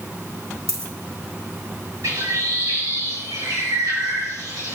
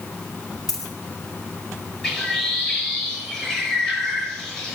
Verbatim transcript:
(no speech)